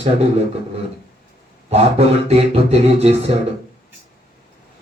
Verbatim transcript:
లోకంలోని పాపం అంటే ఏంటో తెలియజేశాడు.